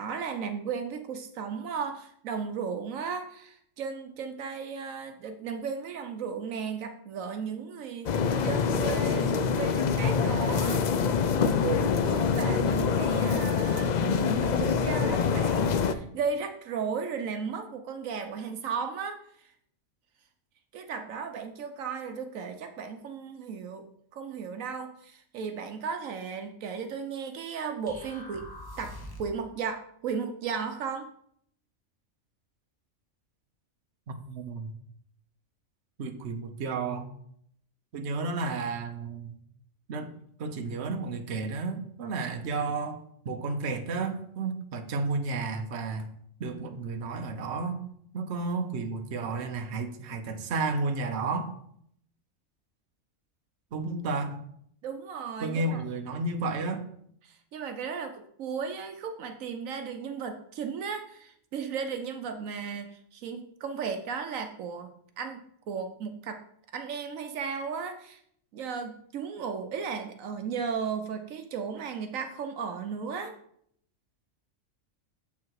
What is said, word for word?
nhỏ là làm quen với cuộc sống ờ, đồng ruộng á, trên trên tay ờ, được làm quen với đồng ruộng nè, gặp gỡ những người dân quê quê chỗ khác đồ á. Và gây rắc rối rồi làm mất một con gà của hàng xóm á. Cái tập đó bạn chưa coi thì tôi kể chắc bạn không hiểu không hiểu đâu, thì bạn có thể kể cho tôi nghe cái ờ, bộ phim quỷ tập quỷ một giò quỷ một giò không? Ờ, quỷ quỷ một giò, tôi nhớ đó là đó, tôi chỉ nhớ là mọi người kể đó, đó là do một con vẹt đó nó ở trong ngôi nhà và được một người nói ở đó nó có quỷ một giò nên là hãy hãy tránh xa ngôi nhà đó, đúng không ta? Đúng rồi, Tôi nhưng nghe mọi mà người nói như vậy á. nhưng mà cái đó là khúc cuối á, khúc mà tìm ra được nhân vật chính á, tìm ra được nhân vật mà khiến công việc đó là của anh của một cặp anh em hay sao á. Giờ chúng ngủ ý là ở nhờ vào cái chỗ mà người ta không ở nữa.